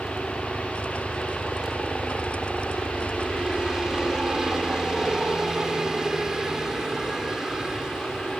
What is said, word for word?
(no speech)